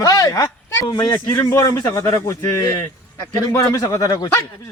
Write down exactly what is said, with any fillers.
কিরম বড় মিশা কথাটা কইছে কিরম বড় মিশা কথাটা কইছে